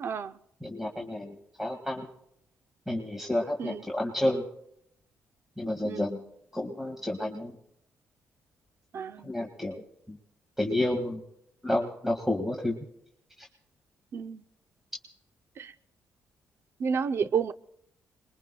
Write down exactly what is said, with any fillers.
Ờ. Nên nhạc anh này khá là hay. Mình ngày xưa hát nhạc, Ừm. kiểu, ăn chơi, nhưng mà dần Ừm. dần cũng, ơ, trưởng thành hơn. À. Hát nhạc, kiểu, ừm, tình yêu, đau đau khổ các thứ. Ừm. Như nói gì u